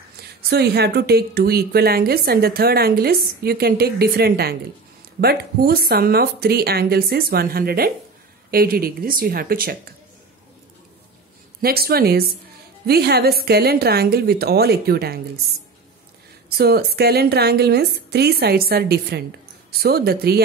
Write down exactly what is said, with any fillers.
So you have to take two equal angles, and the third angle is you can take different angle. But whose sum of three angles is one hundred eighty degrees, you have to check. Next one is, we have a scalene triangle with all acute angles. So scalene triangle means three sides are different. So the three